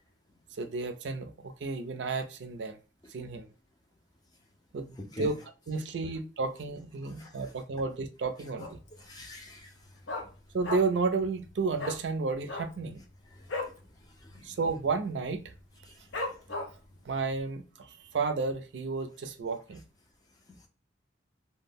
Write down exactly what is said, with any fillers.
So they have said, okay, even I have seen them, seen him. So they Okay. were continuously talking, uh, talking about this topic only. So they were not able to understand what is happening. So one night, my father he was just walking.